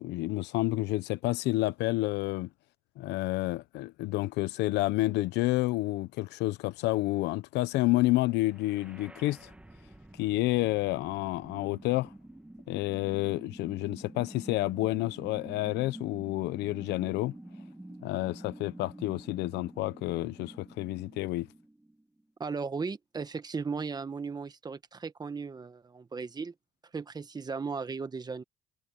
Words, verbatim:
Il me semble que je ne sais pas s'il l'appelle, euh, euh, donc euh, c'est la main de Dieu ou quelque chose comme ça, ou en tout cas c'est un monument du, du, du Christ qui est euh, en, en hauteur. Et je, je ne sais pas si c'est à Buenos Aires ou Rio de Janeiro. Euh, ça fait partie aussi des endroits que je souhaiterais visiter, oui. Alors oui, effectivement, il y a un monument historique très connu euh, en Brésil, plus précisément à Rio de Janeiro.